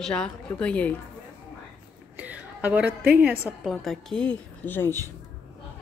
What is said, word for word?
Já que eu ganhei. Agora tem essa planta aqui, gente.